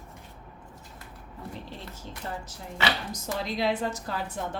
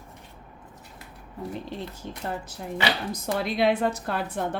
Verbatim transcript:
हमें एक ही कार्ड चाहिए। आई एम सॉरी गाइज, आज कार्ड ज़्यादा